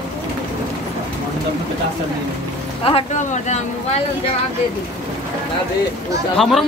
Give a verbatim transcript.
हटो मर्द मोबाइल में जवाब दे दी। हमरा